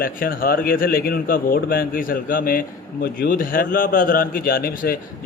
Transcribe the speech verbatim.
Election हार गए थे, लेकिन उनका वोट बैंक इस हल्का में मौजूद है। बरादरान की जानिब से